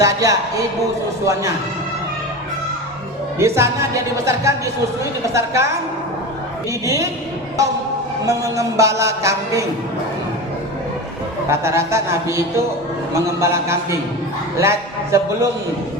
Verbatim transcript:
saja ibu susuannya. Di sana dia dibesarkan, disusui, dibesarkan, didik, mengembala kambing. Rata-rata Nabi itu mengembala kambing. Lihat sebelum